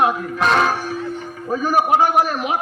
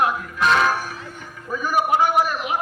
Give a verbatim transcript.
ওই জন্য কথা বলে মদ